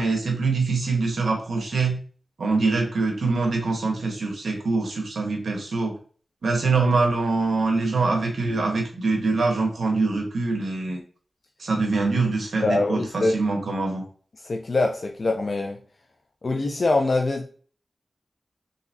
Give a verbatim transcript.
Et c'est plus difficile de se rapprocher. On dirait que tout le monde est concentré sur ses cours, sur sa vie perso. Ben, c'est normal, on- les gens avec, euh, avec de, de l'âge, on prend du recul et ça devient dur de se faire des Bah potes oui, c'est facilement comme avant. c'est clair, c'est clair. Mais au lycée, on avait